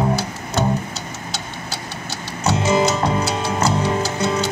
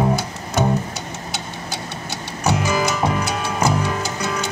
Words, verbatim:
(no speech)